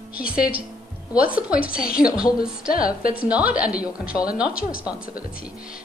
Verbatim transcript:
He said, what's the point of taking all this stuff that's not under your control and not your responsibility?